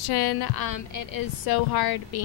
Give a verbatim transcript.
Um, it is so hard being